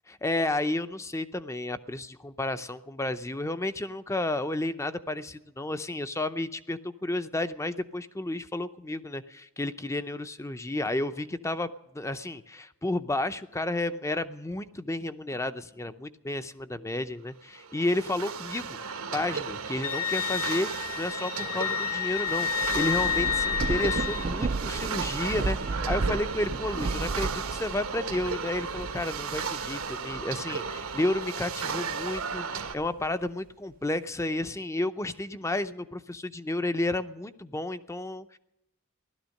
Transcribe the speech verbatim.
É, aí eu não sei também, a preço de comparação com o Brasil. Eu realmente eu nunca olhei nada parecido, não. Assim, eu só me despertou curiosidade mais depois que o Luiz falou comigo, né? Que ele queria neurocirurgia. Aí eu vi que tava, assim, por baixo o cara re- era muito bem remunerado, assim, era muito bem acima da média, né? E ele falou comigo, pasme, que ele não quer fazer, não é só por causa do dinheiro, não. Ele realmente se interessou muito por cirurgia, né? Aí eu falei com ele, pô, Luiz, eu não acredito que você vai pra neuro, né? Ele falou, cara, não vai ter jeito. Me- assim, neuro me cativou muito, é uma parada muito complexa e assim, eu gostei demais. O meu professor de neuro, ele era muito bom, então